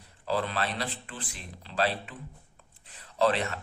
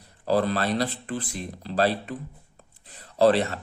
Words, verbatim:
और minus two C by two, और यहाँ